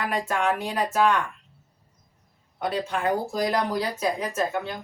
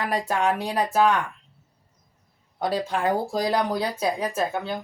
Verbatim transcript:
ในจานนี้นะจ้าเอาได้ผายหุกเคยแล้วมือยักแจะยักแจะกำยัง